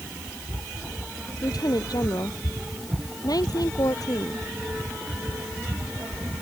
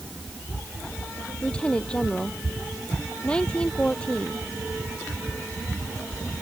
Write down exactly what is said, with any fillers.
Lieutenant General. nineteen fourteen.